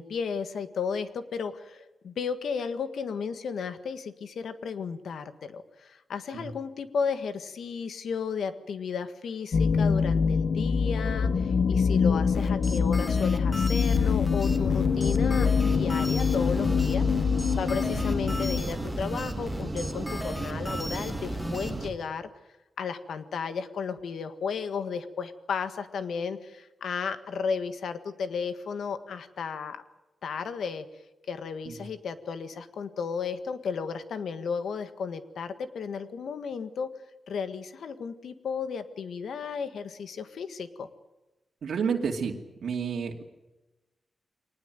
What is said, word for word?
limpieza y todo esto, pero veo que hay algo que no mencionaste y sí quisiera preguntártelo. ¿Haces Ujú. algún tipo de ejercicio, de actividad física durante el día? Y si lo haces, ¿a qué hora sueles hacerlo? ¿O tu rutina diaria, todos los días, va precisamente de ir a tu trabajo, cumplir con tu jornada laboral, después llegar a las pantallas con los videojuegos, después pasas también a revisar tu teléfono hasta tarde, que revisas y Ujú. te actualizas con todo esto, aunque logras también luego desconectarte, pero en algún momento realizas algún tipo de actividad, ejercicio físico? Realmente sí. Mi